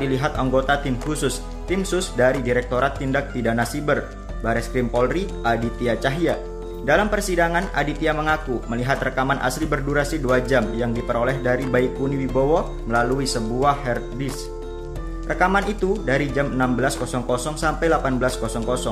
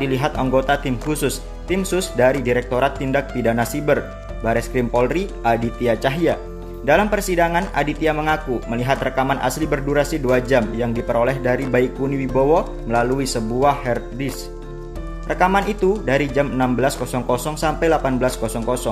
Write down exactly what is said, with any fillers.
Dilihat anggota tim khusus Tim Sus dari Direktorat Tindak Pidana Siber Bareskrim Polri, Aditya Cahya. Dalam persidangan, Aditya mengaku melihat rekaman asli berdurasi dua jam yang diperoleh dari Baikuni Wibowo melalui sebuah hard disk. Rekaman itu dari jam enam belas sampai delapan belas